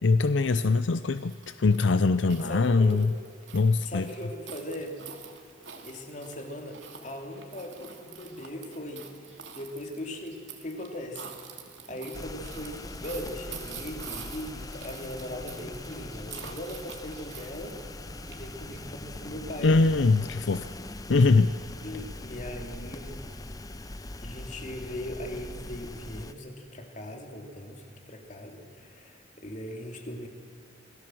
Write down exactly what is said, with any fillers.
Eu também, é só nessas coisas, tipo, em casa eu não tenho nada. Sabe, Nossa, sabe o vai. que eu fui fazer? Esse final de semana, a única hora que eu fui beber foi depois que eu cheguei. O que acontece? Aí quando eu fui, eu cheguei, a minha namorada veio comigo. Ela chegou na festa dela e veio comigo pra festa do meu pai. Hum, que fofo. E, e aí a gente veio, aí veio viemos aqui pra casa, voltamos aqui pra casa. E aí a gente dormiu